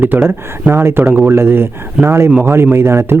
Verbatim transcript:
தொடர் நாளை தொடங்க உள்ளது. நாளை மொஹாலி மைதானத்தில்